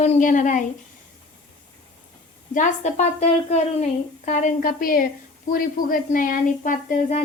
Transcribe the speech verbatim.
घेणार आहे. जास्त पातळ करू नये कारण का पे पुरी फुगत नाही आणि पातळ झाली